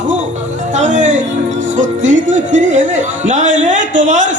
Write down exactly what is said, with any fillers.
তাহলে সত্যি তুই ফিরে এলে? না এলে তোমার